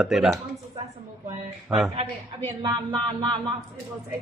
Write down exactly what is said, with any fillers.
तेरा हाँ